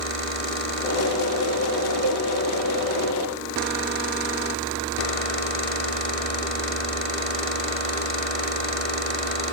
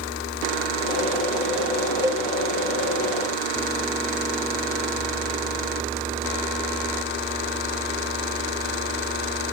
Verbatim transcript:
(no speech)